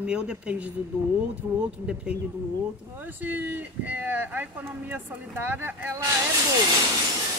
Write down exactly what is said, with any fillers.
O meu depende do outro, o outro depende do outro. Hoje, é, a economia solidária, ela é boa.